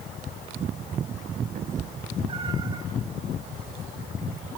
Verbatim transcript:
(no speech)